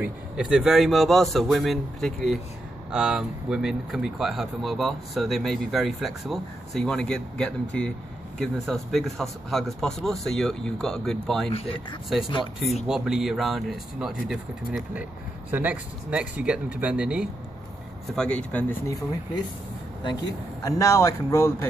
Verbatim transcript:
If they're very mobile, so women, particularly um, women can be quite hypermobile, so they may be very flexible. So you want to get get them to give themselves the biggest hug as possible, so you you've got a good bind there. So it's not too wobbly around and it's not too difficult to manipulate. So next, next you get them to bend their knee. So if I get you to bend this knee for me, please. Thank you. And now I can roll the paper.